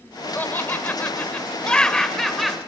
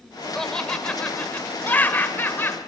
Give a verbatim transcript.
(no speech)